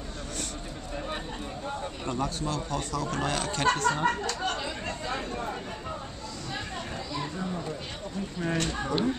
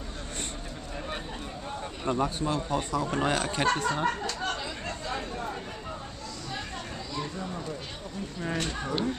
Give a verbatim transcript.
Was magst du mal Paul fragen, ob er neue Erkenntnisse hat? Wir haben aber auch nicht mehr einen Punkt.